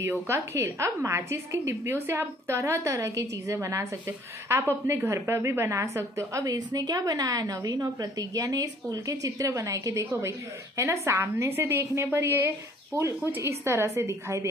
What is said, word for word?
डिब्बियों का खेल। अब माचिस की डिब्बियों से आप तरह तरह की चीजें बना सकते हो, आप अपने घर पर भी बना सकते हो। अब इसने क्या बनाया, नवीन और प्रतिज्ञा ने इस पुल के चित्र बनाए कि देखो भाई, है ना, सामने से देखने पर ये पुल कुछ इस तरह से दिखाई दे